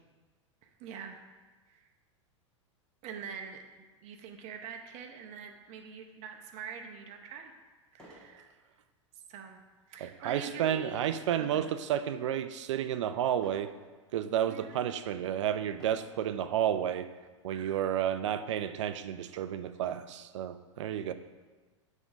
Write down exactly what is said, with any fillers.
Yeah. And then you think you're a bad kid, and then maybe you're not smart and you don't try. So. I spend I spend most of second grade sitting in the hallway because that was the punishment, uh, having your desk put in the hallway when you were uh, not paying attention and disturbing the class. So there you go.